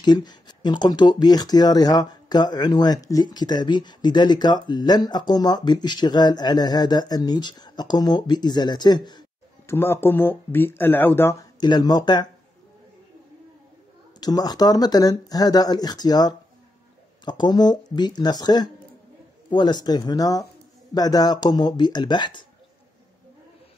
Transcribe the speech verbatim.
إن قمت باختيارها كعنوان لكتابي، لذلك لن أقوم بالاشتغال على هذا النيتش، أقوم بإزالته، ثم أقوم بالعودة إلى الموقع، ثم أختار مثلا هذا الاختيار، أقوم بنسخه ولصقه هنا، بعدها أقوم بالبحث،